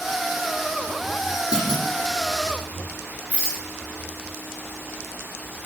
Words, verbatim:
(no speech)